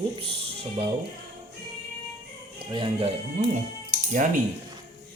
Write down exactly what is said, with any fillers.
Oops, sabaw. Ayan guys. Mm, yummy.